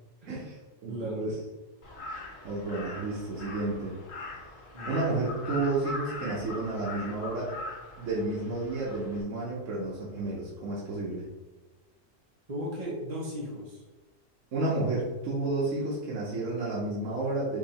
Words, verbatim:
La verdad es- Ah, bueno, listo, siguiente. Una mujer tuvo dos hijos que nacieron a la misma hora, del mismo día, del mismo año, pero no son gemelos. ¿Cómo es posible? Tuvo que dos hijos. Una mujer tuvo dos hijos que nacieron a la misma hora,